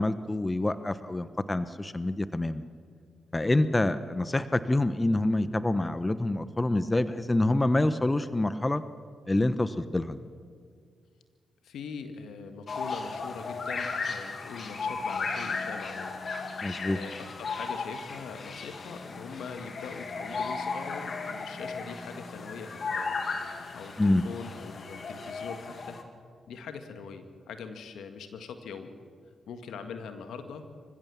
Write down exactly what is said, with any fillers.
عملته ويوقّف أو ينقطع عن السوشيال ميديا تمامًا. فأنت نصيحتك ليهم إيه، إن هم يتابعوا مع أولادهم وأطفالهم إزاي، بحيث إن هم ما يوصلوش للمرحلة اللي أنت وصلت لها دي؟ في آآ مقولة مشهورة جدًا آآ بتقول: "من شَبّ على شيء شاب عليه." مضبوط. أكتر حاجة شايفها نصيحة إن هم يبدأوا يتعودوا من صغرهم إن الشاشة دي حاجة ثانوية في الحياة، أو إمم. التليفون أو التلفزيون حتى، دي حاجة ثانوية، حاجة مش مش نشاط يومي، ممكن أعملها النهارده